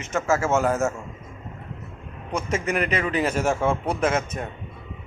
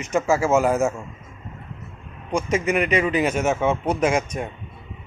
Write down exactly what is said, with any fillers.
Disturb কাকে বলা হয় দেখো, প্রত্যেক দিনের এটাই রুটিন আছে। দেখো আর পোদ দেখাচ্ছে।